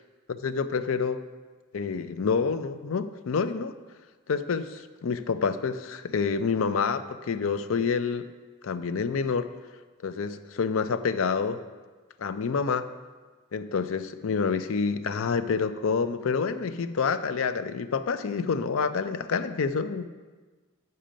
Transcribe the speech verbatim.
Entonces yo prefiero eh, no, no, no, no y no. Entonces pues mis papás, pues eh, mi mamá, porque yo soy el, también el menor, entonces soy más apegado a mi mamá. Entonces mi mamá sí, ay, pero ¿cómo? Pero bueno, hijito, hágale, hágale. Mi papá sí dijo, no, hágale, hágale, que eso.